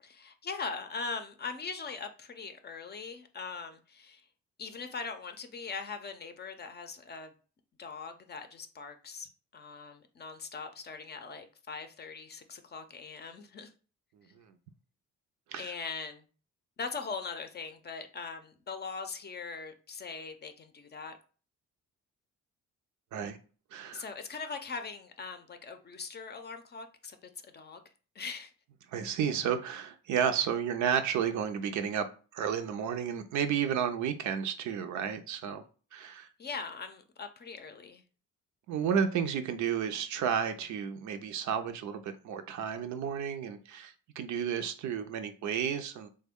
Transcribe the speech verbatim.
Yeah, um, I'm usually up pretty early. Um, even if I don't want to be, I have a neighbor that has a dog that just barks um, nonstop, starting at like five thirty, six o'clock a m Mhm. And that's a whole nother thing. But um, the laws here say they can do that. Right. So it's kind of like having um, like a rooster alarm clock, except it's a dog. I see. So, yeah, so you're naturally going to be getting up early in the morning and maybe even on weekends too, right? So, Yeah, I'm up pretty early. well, one of the things you can do is try to maybe salvage a little bit more time in the morning. And you can do this through many ways. And